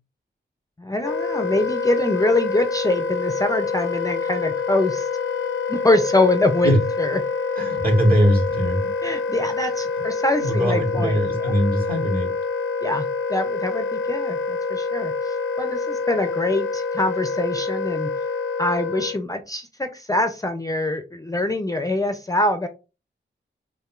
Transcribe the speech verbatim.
I don't know, maybe get in really good shape in the summertime and then kinda coast more so in the winter. Like the bears do. Yeah, that's We'll precisely go out my like the point, bears and yeah. then just hibernate. Yeah, that would that would be good, that's for sure. Well, this has been a great conversation, and I wish you much success on your learning your ASL. That